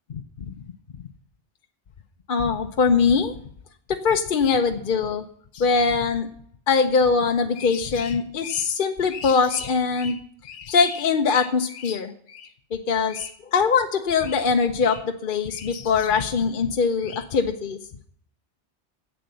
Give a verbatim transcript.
Uh, for me, the first thing I would do when I go on a vacation is simply pause and take in the atmosphere because I want to feel the energy of the place before rushing into activities.